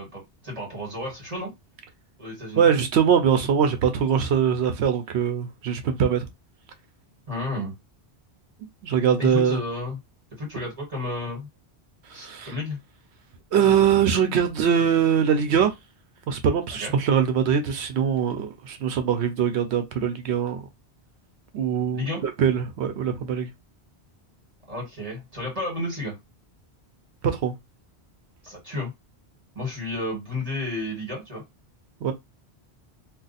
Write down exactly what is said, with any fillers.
sais, par rapport aux horaires, c'est chaud, non? Aux États-Unis. Ouais, justement, mais en ce moment, j'ai pas trop grand-chose à faire, donc euh, je je peux me permettre. Hmm. Je regarde. Et foot, Euh, euh... et foot, tu regardes quoi comme, euh, comme ligue? euh, je regarde euh, la Liga, principalement parce que je Ok. supporte le Real de Madrid. Sinon, euh, sinon ça m'arrive de regarder un peu la Liga un ou Ligue un? la P L, ouais, ou la Premier League. Ok. Tu regardes pas la Bundesliga? Pas trop. Ça tue, hein. Moi, je suis euh, Bundé et Liga, tu vois. Ouais.